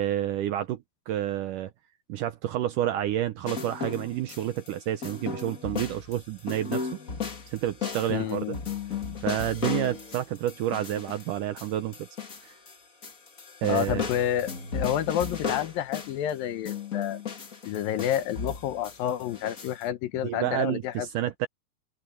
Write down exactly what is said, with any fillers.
يبعتوك آه، مش عارف تخلص ورق عيان، تخلص ورق حاجه، مع ان دي مش شغلتك الاساسي، يعني ممكن يبقى شغل تمريض او شغل النايب نفسه، بس انت اللي بتشتغل يعني الحوار ده. فالدنيا بصراحه كانت ثلاث شهور عذاب عدوا عليا، الحمد لله انهم خلصوا. اه طب آه، هو انت برضه بتعدي حاجات اللي هي زي ال- زي اللي هي المخ واعصاب ومش عارف ايه والحاجات دي كده، دي بتعدي عليها بقى ولا دي في حاجات؟ السنه التانيه